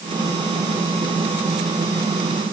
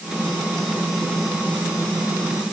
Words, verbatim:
(no speech)